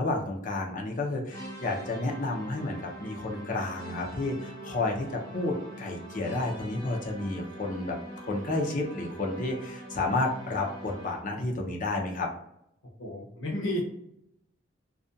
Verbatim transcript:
ระหว่างตรงกลางอันนี้ก็คืออยากจะแนะนำให้เหมือนกับมีคนกลางครับที่คอยที่จะพูดไก่เกลี่ยได้ตรงนี้พอจะมีคนแบบคนใกล้ชิดหรือคนที่สามารถรับบทบาทหน้าที่ตรงนี้ได้ไหมครับโอ้โหไม่มี